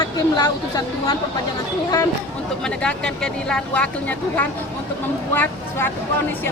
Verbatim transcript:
Hakimlah utusan Tuhan, perpanjangan Tuhan untuk menegakkan keadilan, wakilnya Tuhan untuk membuat suatu vonis yang